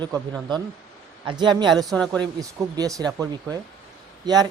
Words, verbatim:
অভিনন্দন। আজি আমি আলোচনা কৰিম স্কুপ ডি এছ চিৰাপৰ বিষয়ে। ইয়াৰ